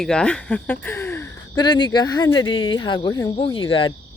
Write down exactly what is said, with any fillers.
그러니까 하늘이 하고 행복이가